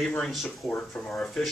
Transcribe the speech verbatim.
Unwavering support from our officials.